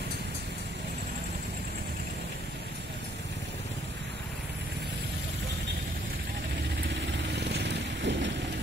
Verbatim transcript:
(no speech)